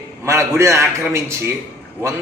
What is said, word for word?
మన గుడిని ఆక్రమించి వంద